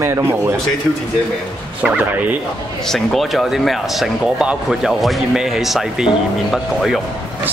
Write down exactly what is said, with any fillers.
咩都冇嘅。寫挑戰者名。我睇成果仲有啲咩啊？成果包括又可以孭起細 B 而面不改容。